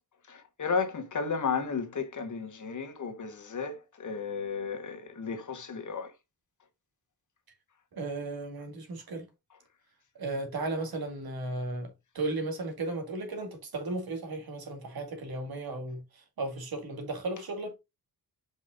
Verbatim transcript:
ايه رأيك نتكلم عن التك اند انجينيرينج وبالذات آه، اللي يخص الاي اي. آه ما عنديش مشكلة. آه تعالى مثلا، آه تقول لي مثلا كده، ما تقول لي كده انت بتستخدمه في ايه صحيح، مثلا في حياتك اليومية او او في الشغل، بتدخله في شغلك؟